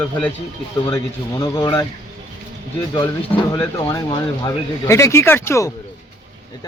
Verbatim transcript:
ফেলেছি, তোমরা কিছু মনে করো না। যে জল বৃষ্টি হলে তো অনেক মানুষ ভাবে যে এটা কি কাটছো।